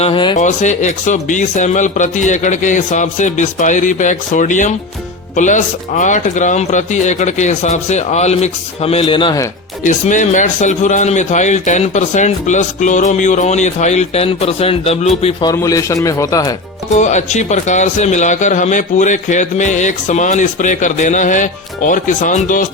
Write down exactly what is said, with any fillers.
है और से एक सौ बीस एम एल प्रति एकड़ के हिसाब से बिस्पायरी पैक सोडियम प्लस आठ ग्राम प्रति एकड़ के हिसाब से ऑल मिक्स हमें लेना है। इसमें met सल्फ्यूरान methyl ten percent plus क्लोरोम्यूरॉन ethyl ten percent W P formulation में होता है। को अच्छी प्रकार से मिलाकर हमें पूरे खेत में एक समान स्प्रे कर देना है। और किसान दोस्त